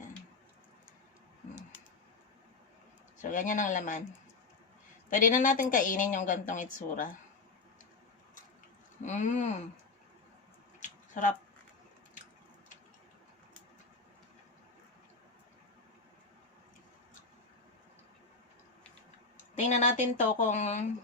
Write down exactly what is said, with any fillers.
Yan. Hmm. So, ganyan ang laman. Pwede na natin kainin yung gantong itsura. Mmm. Sarap. Tingnan natin to kung